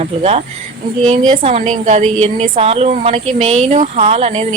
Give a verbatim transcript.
అట్లుగా ఇంకేం చేసామండి ఇంకా అది ఎన్నిసార్లు మనకి మెయిన్ హాల్ అనేది